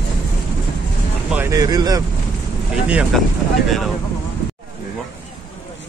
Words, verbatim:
Mày này real em. Ini yang kan di belo.